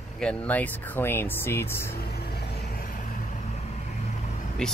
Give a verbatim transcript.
Got nice clean seats.